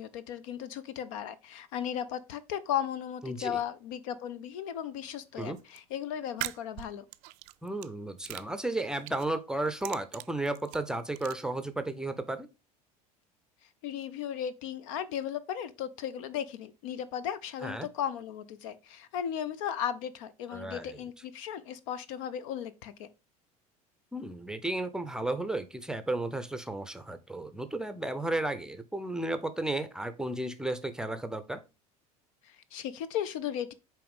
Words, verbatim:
তো এটার কিন্তু ঝুঁকিটা বাড়ায়। আর নিরাপদ থাকতে কম অনুমতি জি। চাওয়া, বিজ্ঞাপনবিহীন এবং বিশ্বস্ত হুম, হুম। অ্যাপ এগুলোই ব্যবহার করা ভালো। হুম, বুঝলাম। আচ্ছা এই যে অ্যাপ ডাউনলোড করার সময় তখন নিরাপত্তা যাচাই করার সহজ উপায়টা কি হতে পারে? রিভিউ, রেটিং আর ডেভেলপারের তথ্য এগুলো দেখে নিন। নিরাপদ অ্যাপ হ্যাঁ, সাধারণত কম অনুমতি চায় আর নিয়মিত আপডেট হয় এবং ডেটা রাইট। এনক্রিপশন স্পষ্টভাবে উল্লেখ থাকে। হুম, রেটিং এরকম ভালো হলে কিছু অ্যাপের মধ্যে আসলে সমস্যা হয়। তো নতুন অ্যাপ ব্যবহারের আগে এরকম নিরাপত্তা নিয়ে আর কোন জিনিসগুলো আসলে খেয়াল রাখা দরকার? সেক্ষেত্রে শুধু রেটিং